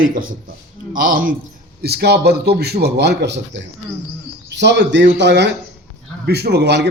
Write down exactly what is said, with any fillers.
नहीं कर सकता। आ, हम इसका वध तो विष्णु भगवान कर सकते हैं। सब देवतागण विष्णु भगवान के